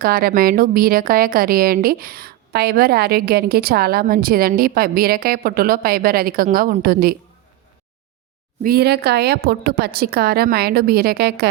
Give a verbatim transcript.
కారం అండ్ బీరకాయ కర్రీ అండి. ఫైబర్ ఆరోగ్యానికి చాలా మంచిదండి. బీరకాయ పొట్టులో ఫైబర్ అధికంగా ఉంటుంది. బీరకాయ పొట్టు పచ్చికారం అండ్ బీరకాయ